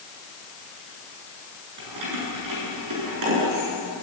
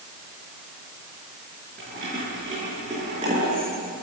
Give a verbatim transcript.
(no speech)